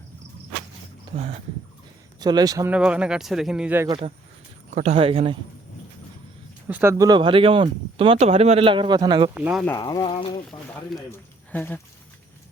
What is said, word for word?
তো হ্যাঁ চলো এই সামনে বাগানে কাটছে, দেখি নিয়ে যায় কটা কটা হয় এখানে। উস্তাদ বলো ভারী কেমন? তোমার তো ভারী ভারী লাগার কথা না গো। না না আমার ভারী নাই। হ্যাঁ